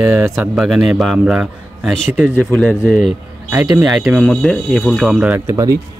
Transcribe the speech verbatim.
ছাদ বাগানে বা আমরা শীতের যে ফুলের যে আইটেমে আইটেমের মধ্যে এই ফুলটাও আমরা রাখতে পারি।